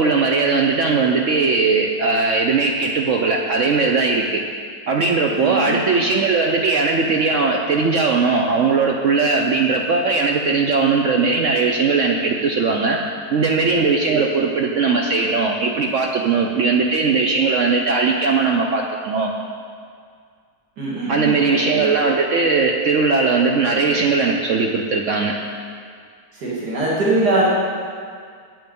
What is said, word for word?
உள்ள மரியாதை வந்துட்டு அங்கே வந்துட்டு எதுவுமே கெட்டு போகலை, அதே மாதிரி தான் இருக்குது. அப்படின்றப்போ அடுத்த விஷயங்கள் வந்துட்டு எனக்கு தெரியா தெரிஞ்சாகணும் அவங்களோட புள்ள அப்படின்றப்ப எனக்கு தெரிஞ்சாகணுன்ற மாரி நிறைய விஷயங்கள் எனக்கு எடுத்து சொல்லுவாங்க. இந்த மாரி இந்த விஷயங்களை பொறுப்பெடுத்து நம்ம செய்யணும், இப்படி பார்த்துக்கணும், இப்படி வந்துட்டு இந்த விஷயங்களை வந்துட்டு அழிக்காம நம்ம பார்த்துக்கணும். அந்த மாரி விஷயங்கள்லாம் வந்துட்டு திருவிழாவில் வந்துட்டு நிறைய விஷயங்கள் எனக்கு சொல்லி கொடுத்துருக்காங்க. சரி சரி. அந்த திருவிழா